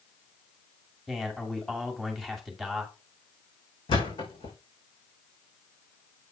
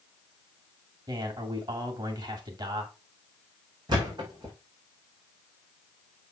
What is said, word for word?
And are we all going to have to die?